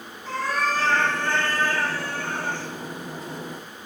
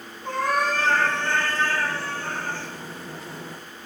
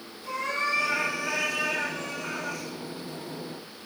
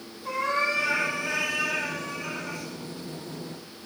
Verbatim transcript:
(no speech)